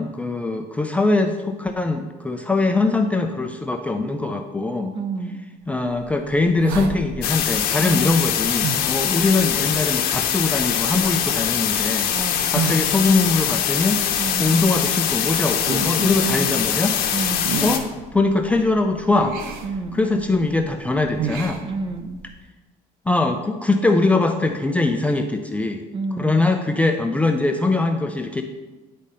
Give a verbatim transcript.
그 그 사회에 속한 그 사회 현상 때문에 그럴 수밖에 없는 것 같고, 음. 어, 그러니까 개인들의 선택이긴 한데, 가령 이런 거지. 뭐 우리는 옛날에 뭐 갓 쓰고 다니고 한복 입고 다녔는데, 갑자기 소금물을 봤더니 뭐 운동화도 신고 모자 없고 뭐 이런 거 다닌단 말이야. 어? 보니까 캐주얼하고 좋아. 그래서 지금 이게 다 변화됐잖아. 아, 그, 그때 우리가 봤을 때 굉장히 이상했겠지. 그러나 그게, 아, 물론 이제 성형한 것이 이렇게